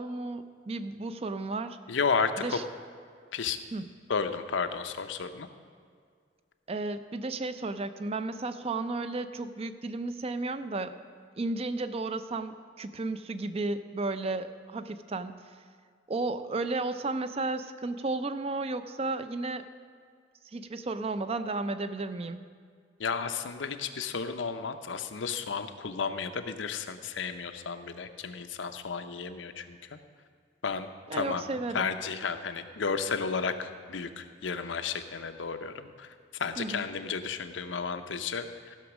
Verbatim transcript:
Imm, bir bu sorun var. Yo, Bir de artık ş o piş Hıh. Böldüm, pardon. Sor sorunu. Eee, bir de şey soracaktım. Ben mesela soğanı öyle çok büyük dilimli sevmiyorum da ince ince doğrasam küpümsü gibi böyle hafiften. O öyle olsam mesela sıkıntı olur mu yoksa yine hiçbir sorun olmadan devam edebilir miyim? Ya, aslında hiçbir sorun olmaz. Aslında soğan kullanmayadabilirsin sevmiyorsan bile. Kimi insan soğan yiyemiyor çünkü. Ben Ya, yok tamamen severim. tercihen, hani, görsel olarak büyük yarım ay şeklinde doğruyorum. Hı Sadece hı. kendimce düşündüğüm avantajı